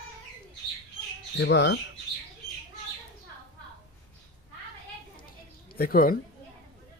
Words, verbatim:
এবার এখন